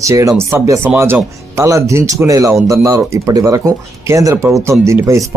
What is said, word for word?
చేయడం సభ్య సమాజం తల దించుకునేలా ఉందన్నారు. ఇప్పటి వరకు కేంద్ర ప్రభుత్వం దీనిపై